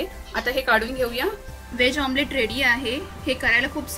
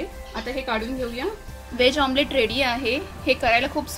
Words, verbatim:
आता हे काढून घेऊया। व्हेज ऑमलेट रेडी आहे। हे करायला खूप